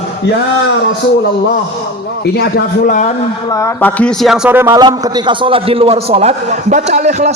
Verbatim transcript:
Ya Rasulullah, ini ada fulan pagi siang sore malam ketika sholat di luar sholat baca Al-Ikhlas